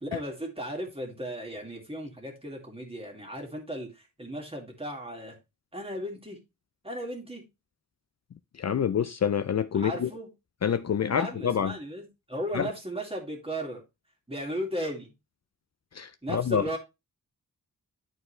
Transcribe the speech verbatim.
لا بس انت عارف انت يعني فيهم حاجات كده كوميديا، يعني عارف انت ال- المشهد بتاع آه، انا يا بنتي، انا بنتي. يا عم بص، انا انا كوميديا. عارفه. انا كوميديا يا عارفه عم طبعا. اسمعني بس، هو عارف. نفس المشهد بيتكرر، بيعملوه تاني، نفس اه. الرقم.